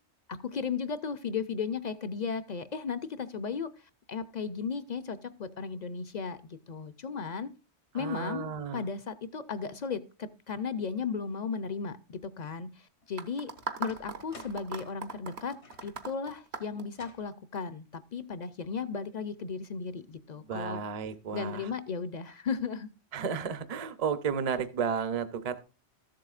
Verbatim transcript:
Aku kirim juga tuh video-videonya kayak ke dia, kayak, "Eh, nanti kita coba yuk app kayak gini, kayaknya cocok buat orang Indonesia," gitu. Cuman memang Ah. pada saat itu agak sulit ket karena dianya belum mau menerima, gitu kan. Jadi menurut aku sebagai orang terdekat, itulah yang bisa aku lakukan, tapi pada akhirnya balik lagi ke diri sendiri gitu. Kalau Baik, nggak wah. nerima, ya udah. Oke, menarik banget tuh, Kak.